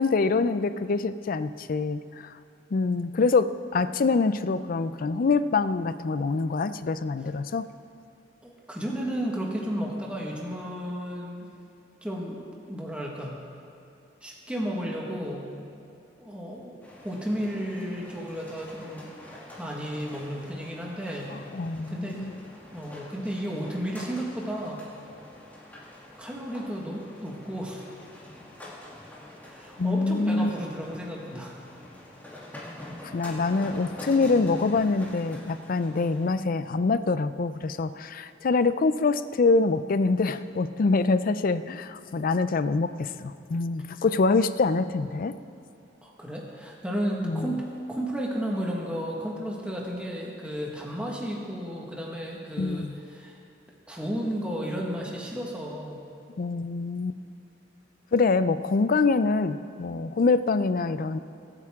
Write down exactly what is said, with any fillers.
돼 이러는데 그게 쉽지 않지. 음 그래서 아침에는 주로 그럼 그런 호밀빵 같은 걸 먹는 거야? 집에서 만들어서? 어 그전에는 그렇게 좀 먹다가 요즘은 좀 뭐랄까 쉽게 먹으려고 어 오트밀 쪽을 갖다가 좀 많이 먹는 편이긴 한데 음. 근데 어 근데 이게 오트밀이 생각보다 칼로리도 높 높고 엄청 배가 음. 부르더라고 생각보다. 그렇구나. 나는 오트밀을 먹어봤는데 약간 내 입맛에 안 맞더라고. 그래서 차라리 콘프로스트는 먹겠는데 오트밀은 사실 어, 나는 잘 못 먹겠어. 음, 그거 좋아하기 쉽지 않을 텐데. 어, 그래? 나는 음, 콘, 콘플레이크나 뭐 이런 거, 콘플러스트 같은 게 그 단맛이 있고, 그 다음에 그 음, 구운 거 이런 맛이 싫어서. 음. 그래, 뭐 건강에는 뭐 호밀빵이나 이런